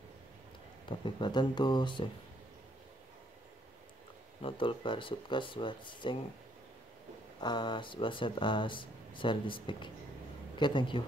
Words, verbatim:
Tapi button to save. No toolbar shortcuts watching as was set as share this pic. Okay, thank you.